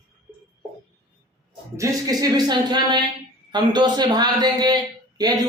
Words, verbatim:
जिस किसी भी संख्या में हम दो से भाग देंगे, यदि